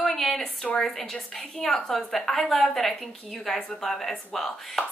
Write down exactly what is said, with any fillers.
going in stores and just picking out clothes that I love that I think you guys would love as well.